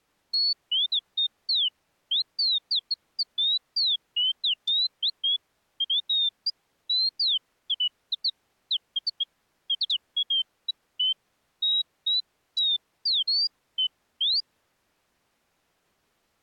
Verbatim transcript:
(no speech)